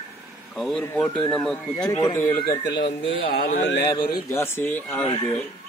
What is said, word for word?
கவுர் போட்டு நம்ம குச்சி போட்டு இழுக்கிறதுல வந்து ஆளுங்க லேபரு ஜாஸ்தி ஆகுது.